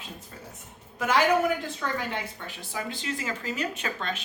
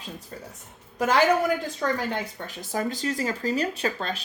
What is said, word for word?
options for this. But I don't want to destroy my nice brushes, so I'm just using a premium chip brush.